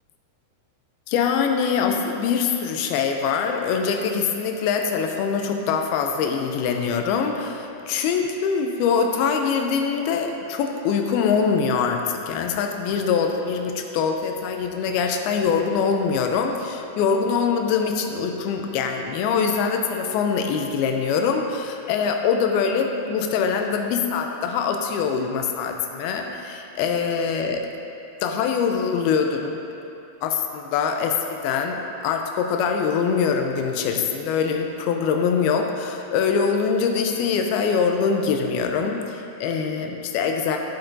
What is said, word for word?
Yani, aslında bir sürü şey var. Öncelikle kesinlikle telefonla çok daha fazla ilgileniyorum. Çünkü yatağa girdiğimde çok uykum olmuyor artık. Yani saat birde oldu, bir buçukta oldu yatağa girdiğimde gerçekten yorgun olmuyorum. Yorgun olmadığım için uykum gelmiyor. O yüzden de telefonla ilgileniyorum. Eee, o da böyle muhtemelen da bir saat daha atıyor uyuma saatimi. Eee, daha yoruluyordum aslında eskiden. Artık o kadar yorulmuyorum gün içerisinde. Öyle bir programım yok. Öyle olunca da, işte, yatağa yorgun girmiyorum. Eee, işte, egzer